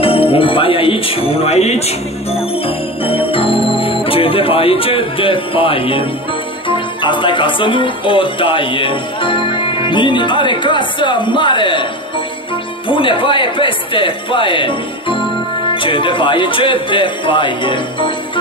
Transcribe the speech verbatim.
Un pa' aici, unul aici. Ce de paie, ce de paie, asta-i ca să nu o taie. Nini are casă mare, pune paie peste paie. Ce de paie, ce de paie,